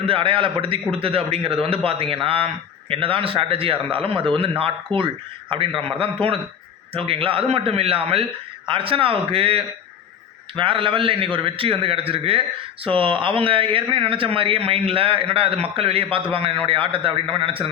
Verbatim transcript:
வந்து அடையாளப்படுத்தி கொடுத்தது அப்படிங்கிறது வந்து பார்த்திங்கன்னா என்னதான் ஸ்ட்ராட்டஜியாக இருந்தாலும் அது வந்து நாட் கூல் அப்படின்ற மாதிரி தான் தோணுது. ஓகேங்களா? அது மட்டும் இல்லாமல் அர்ச்சனாவுக்கு வேறு லெவலில் இன்றைக்கி ஒரு வெற்றி வந்து கிடச்சிருக்கு. ஸோ அவங்க ஏற்கனவே நினச்ச மாதிரியே மைண்டில் என்னடா அது மக்கள் வெளியே பார்த்துப்பாங்க என்னுடைய ஆட்டத்தை அப்படின்ற மாதிரி நினச்சிருந்தாங்க.